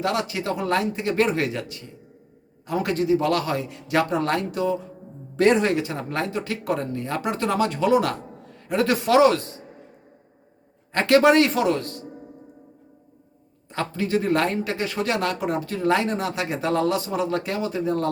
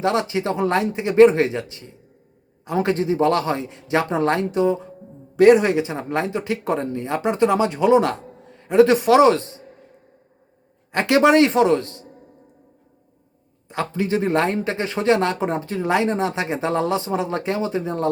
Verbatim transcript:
দাঁড়াচ্ছি তখন লাইন থেকে বের হয়ে যাচ্ছি। আমাকে যদি বলা হয় যে আপনার লাইন তো বের হয়ে গেছেন, আপনি লাইন তো ঠিক করেননি, আপনার তো নামাজ হলো না, এটা তো ফরজ, একেবারেই ফরজ। আপনি যদি লাইনটাকে সোজা না করেন, আপনি যদি লাইনে না থাকেন, তাহলে আল্লাহ সুবহানাহু ওয়া তাআলা কিয়ামতের দিন